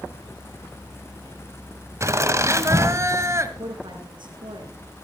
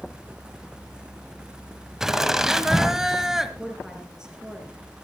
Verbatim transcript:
Number